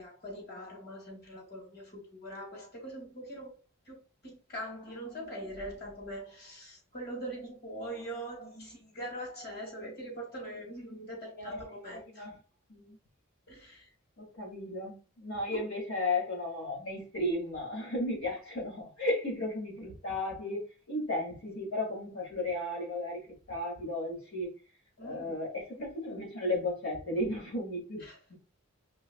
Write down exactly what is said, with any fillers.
Acqua di Parma, sempre la Colonia Futura, queste cose un pochino più piccanti, non saprei in realtà come quell'odore di cuoio, di sigaro acceso che ti riportano in un determinato Eh, momento. capito. Mm, Ho capito. No, io invece sono mainstream, mi piacciono i profumi fruttati, intensi sì, però comunque floreali, magari fruttati, dolci, Mm. eh, e soprattutto mi piacciono le boccette dei profumi.